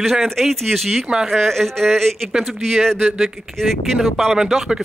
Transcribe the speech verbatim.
Jullie zijn aan het eten hier, zie ik, maar uh, uh, ik ben natuurlijk die, uh, de, de, de kinderen bepalen mijn dagboek